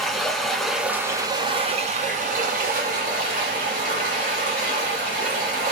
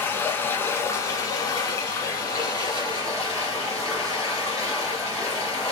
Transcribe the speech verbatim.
(no speech)